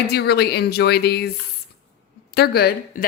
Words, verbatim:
I do really enjoy these. They're good.